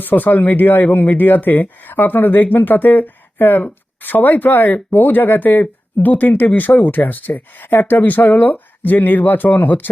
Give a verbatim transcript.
Social media এবং মিডিয়াতে আপনারা দেখবেন তাতে সবাই প্রায় বহু জায়গাতে দু তিনটে বিষয় উঠে আসছে। একটা বিষয় হলো যে নির্বাচন হচ্ছে